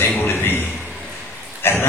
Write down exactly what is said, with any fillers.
able to be